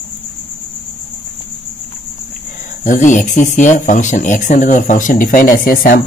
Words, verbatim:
அதாவது x is a function, x என்றது ஒரு function defined as a sample